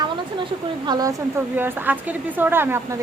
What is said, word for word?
কেমন আছেন? আশা করি ভালো আছেন। তো ভিউয়ার্স, আজকের এপিসোডে আমি আপনাদের